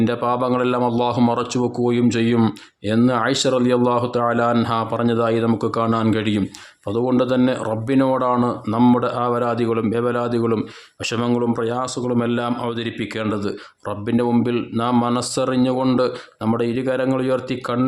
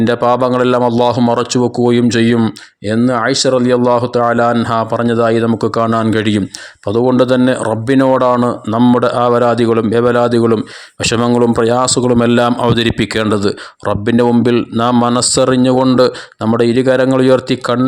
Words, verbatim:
നിന്റെ പാപങ്ങളെല്ലാം അള്ളാഹു മറച്ചു വെക്കുകയും ചെയ്യും എന്ന് ആയിഷ റളിയല്ലാഹു തആല അൻഹ പറഞ്ഞതായി നമുക്ക് കാണാൻ കഴിയും. അതുകൊണ്ട് തന്നെ റബ്ബിനോടാണ് നമ്മുടെ ആവലാദികളും വ്യവലാദികളും വിഷമങ്ങളും പ്രയാസങ്ങളും എല്ലാം അവതരിപ്പിക്കേണ്ടത്. റബ്ബിൻ്റെ മുമ്പിൽ നാം മനസ്സറിഞ്ഞുകൊണ്ട് നമ്മുടെ ഇരുകരങ്ങൾ ഉയർത്തി കണ്ണ്